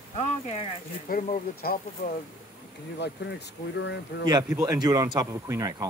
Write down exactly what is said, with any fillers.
Oh, okay, I got you. Can you put them over the top of a, can you like put an excluder in? Put it yeah, over people, and do it on top of a Queen Rite column.